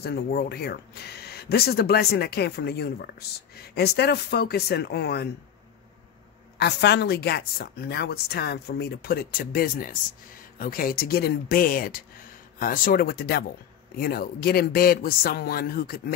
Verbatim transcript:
in the world here. This is the blessing that came from the universe. Instead of focusing on, I finally got something, now it's time for me to put it to business, okay, to get in bed, uh, sort of with the devil, you know, get in bed with someone who could make